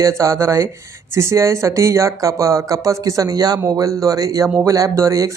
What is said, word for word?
याचा आधार आहे. C C I साठी या कपास किसान या मोबाईलद्वारे या मोबाईल ॲपद्वारे एक